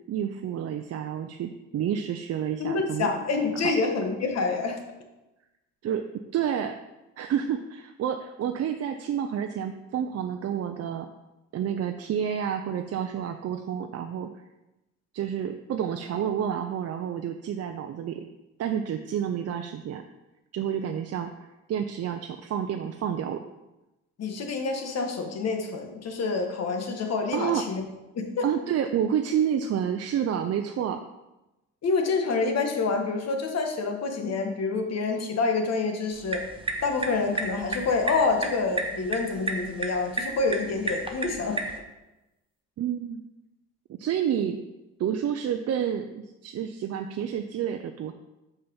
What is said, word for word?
应付了一下，然后去临时学了一下怎么真的假？哎，你这也考。很厉害耶！就是对，我我可以在期末考试前疯狂的跟我的呃那个 T A 啊或者教授啊沟通，然后就是不懂的全问，问完后，然后我就记在脑子里，但是只记那么一段时间，之后就感觉像电池一样全放电把它放掉了。你这个应该是像手机内存，就是考完试之后立马清。哦啊，对，我会清内存，是的，没错。因为正常人一般学完，比如说就算学了过几年，比如别人提到一个专业知识，大部分人可能还是会哦，这个理论怎么怎么怎么样，就是会有一点点印象。嗯，所以你读书是更是喜欢平时积累的读，